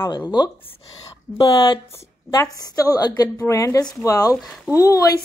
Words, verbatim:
how it looks, but that's still a good brand as well. Ooh, I